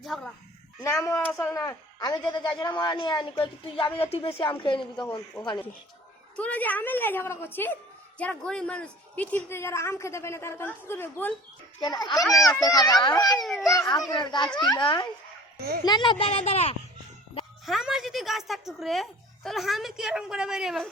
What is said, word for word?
ঝগড়া না মরা আসলে না আমি যেতে চাইছিলাম মরা নিয়ে আনি কই তুই যাবি তুই বেশি আম খেয়ে নিবি তখন ওখানে তোরা যে আমের লাই ঝগড়া করছিস যারা গরিব মানুষ পৃথিবীতে যারা আম খেতে পায় না তারা তখন কি করবে বল কেন আপনার গাছে খাবা আপনার গাছ কি নাই না না দাঁড়া দাঁড়া আমার যদি গাছ থাকতো করে তাহলে আমি কি এরকম করে বেরিয়ে